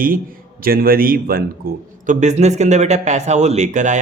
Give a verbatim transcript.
जनवरी one को। तो business के अंदर बेटा पैसा वो लेकर आया,